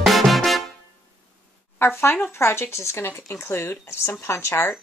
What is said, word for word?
Our final project is going to include some punch art.